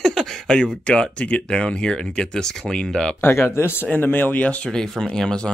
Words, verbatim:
I've got to get down here and get this cleaned up. I got this in the mail yesterday from Amazon.